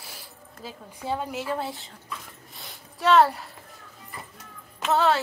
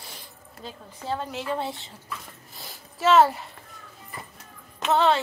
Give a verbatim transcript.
দেখুন সে আবার মেয়ে জামাইয়ের সঙ্গে চল কই